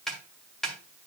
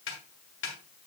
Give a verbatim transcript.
(no speech)